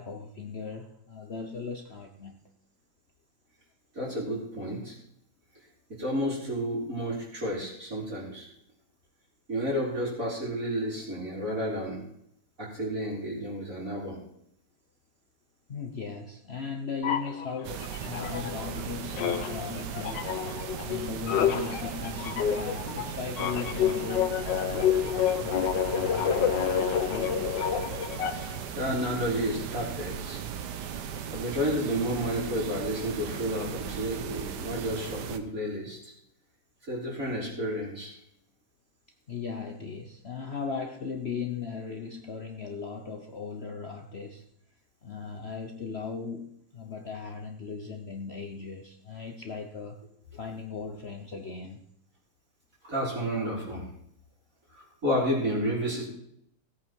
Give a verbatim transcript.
of finger uh, as well as commitment. That's a good point. It's almost too much choice sometimes. You end up just passively listening rather than actively engaging with an album. Mm, yes, and uh, you miss out uh, on the opportunity to connect with uh, the various different genre. It's like losing out on the connection. That analogy is perfect. I've been trying to be more mindful about listening to full albums lately, not just shuffling playlists. It's a different experience. Yeah, it is. I have actually been uh, rediscovering a lot of older artists. Uh, I used to love, uh, but I hadn't listened in ages. Uh, it's like uh, finding old friends again. That's wonderful. Who have you been revisiting?